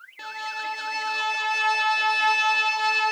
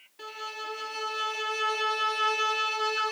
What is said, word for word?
(no speech)